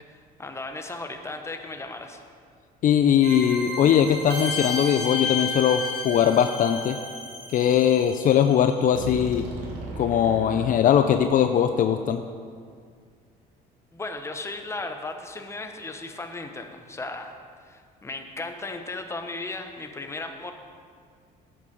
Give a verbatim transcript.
andaba en esas ahorita antes de que me llamaras. Y, y, oye, ya que estás mencionando videojuegos, yo también suelo jugar bastante. ¿Qué sueles jugar tú así como en general o qué tipo de juegos te gustan? Bueno, yo soy, la verdad, te soy muy honesto, yo soy fan de Nintendo. O sea, me encanta Nintendo toda mi vida. Mi primer amor